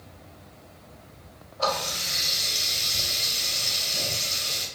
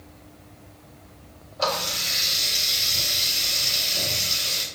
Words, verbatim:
(no speech)